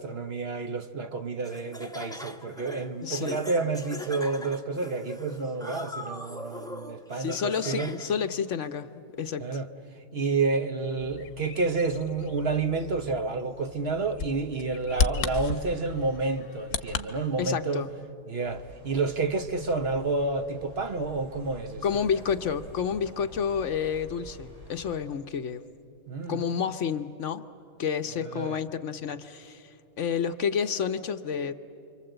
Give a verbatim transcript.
gastronomía y los, la comida de, de países, porque en un poco rato ya me has dicho dos cosas que aquí pues no va, sino en España. Sí, solo, pues, sí, solo existen acá, exacto. Claro. ¿Y el, ¿qué, qué es? ¿Es un, un alimento, o sea, algo cocinado? Y, y la, la once es el momento, entiendo, ¿no? El momento, exacto. Yeah. ¿Y los queques qué son? ¿Algo tipo pan o, o cómo es eso? Como un bizcocho, como un bizcocho eh, dulce, eso es un queque. Mm. Como un muffin, ¿no? Que ese es como más internacional. Eh, los queques son hechos de